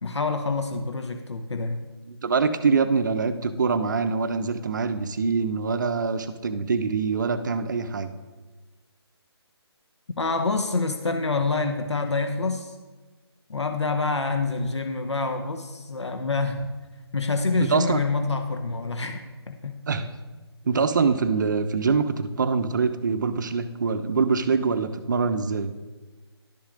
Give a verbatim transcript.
بحاول اخلص البروجكت وكده يعني. انت بقالك كتير يا ابني، لا لعبت كورة معانا ولا نزلت معايا البسين ولا شفتك بتجري ولا بتعمل اي حاجة. ما بص مستني والله البتاع ده يخلص وابدا بقى انزل جيم بقى وبص ما مش هسيب انت الجيم غير ما اصلا اطلع فورمه ولا حاجه. انت اصلا في ال- في الجيم كنت بتتمرن بطريقة ايه؟ بول بوش ليج ولا بول بوش ليج ولا بتتمرن ازاي؟